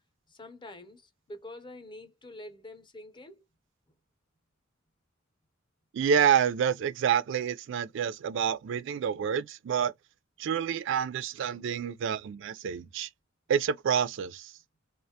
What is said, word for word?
Sometimes because I need to let them sink in. Yeah, that's exactly. It's not just about reading the words, but truly understanding the message. It's a process.